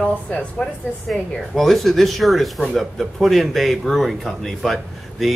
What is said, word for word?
all says. What does this say here? Well, this is this shirt is from the the Put-In Bay Brewing Company, but